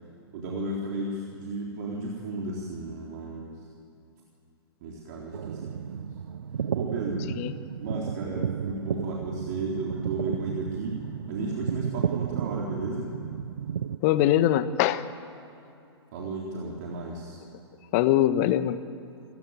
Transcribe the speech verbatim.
O Dumbledore fica meio de plano de fundo, assim, né? Mas nesse caso eu fico assim. Bom, Pedro, Sim. mas, cara, muito bom falar com você. Eu tô meio corrido aqui, mas a gente continua esse papo uma outra hora, beleza? Pô, beleza, mano? Falou então, até mais. Falou, valeu, mano.